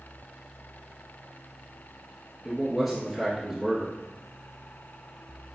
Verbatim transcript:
It wasn't the fact of his murder.